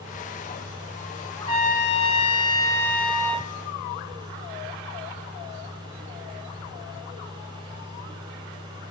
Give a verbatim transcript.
(no speech)